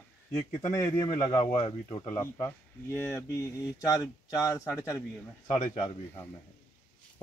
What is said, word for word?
ये कितने एरिया में लगा हुआ है अभी टोटल आपका? ये अभी चार चार साढ़े चार बीघे में साढ़े चार बीघा में है।